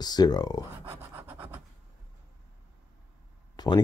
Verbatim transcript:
zero.